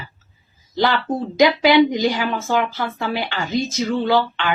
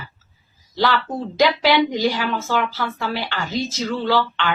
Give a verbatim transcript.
La pu depend li hama sor panstame a rich room lo